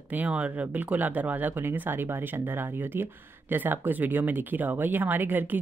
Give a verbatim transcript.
सकते हैं और बिल्कुल आप दरवाज़ा खोलेंगे सारी बारिश अंदर आ रही होती है, जैसे आपको इस वीडियो में दिख ही रहा होगा। ये हमारे घर की